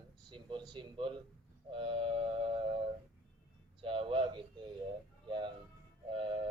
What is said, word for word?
simbol-simbol uh, Jawa gitu ya, yang uh,